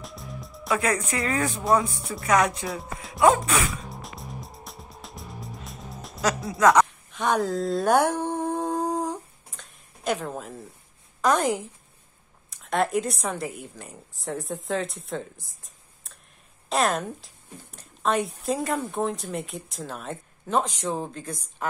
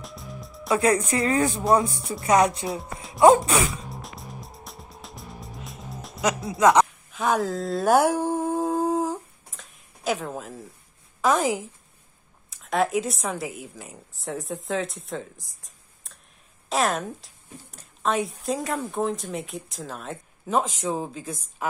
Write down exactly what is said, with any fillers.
Okay, Sirius wants to catch her. Oh! Nah. Hello, everyone. I, uh, it is Sunday evening, so it's the thirty-first. And I think I'm going to make it tonight. Not sure because I